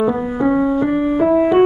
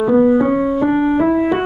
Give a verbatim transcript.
(no speech)